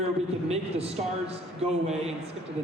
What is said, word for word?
We can make the stars go away and skip to the